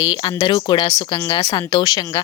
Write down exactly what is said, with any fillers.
అందరూ కూడా సుఖంగా సంతోషంగా